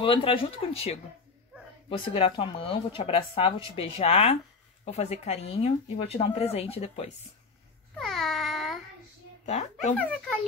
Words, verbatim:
Vou entrar junto contigo. Vou segurar tua mão, vou te abraçar, vou te beijar, vou fazer carinho e vou te dar um presente depois. Tá? Tá? Então...